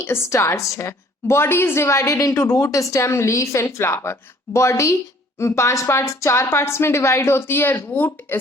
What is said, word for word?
Starch है। Body is divided into root, stem, leaf and flower. Body पांच part चार parts में divide होती है, रूट,